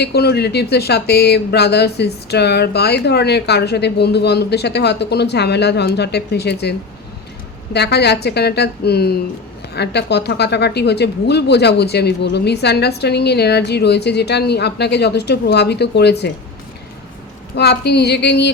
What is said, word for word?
কোনো রিলেটিভসের সাথে, brother sister বা এই ধরনের কারোর সাথে, বন্ধু বান্ধবদের সাথে হয়তো কোনো ঝামেলা ঝঞ্ঝাটে ফেসেছেন। দেখা যাচ্ছে এখানে একটা একটা কথা কাটাকাটি হয়েছে, ভুল বোঝাবুঝি আমি বলবো, মিসআন্ডারস্ট্যান্ডিং এর এনার্জি রয়েছে, যেটা আপনাকে যথেষ্ট প্রভাবিত করেছে। ও আপনি নিজেকে নিয়ে